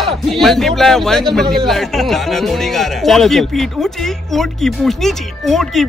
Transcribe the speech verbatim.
Multiply one multiply two. गाना थोड़ी गा रहा है। ऊँट की पीठ ऊंची, ऊँट की पूंछ नीची, ऊँट की